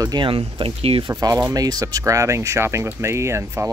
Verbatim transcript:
Again, thank you for following me, subscribing, shopping with me, and follow